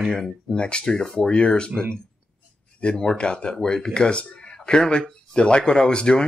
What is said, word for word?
you in the next three to four years, but mm-hmm. it didn't work out that way because yeah. apparently they liked what I was doing.